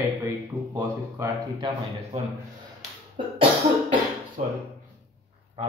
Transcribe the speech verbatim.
by two cos square theta minus one. Sorry.